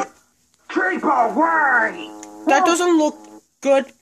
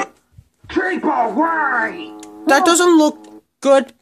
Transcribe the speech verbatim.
Keep away! That doesn't look good.